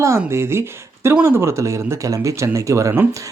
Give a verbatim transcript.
நாலாம் தேதி திருவனந்தபுரத்தில் இருந்து கிளம்பி சென்னைக்கு வரணும்.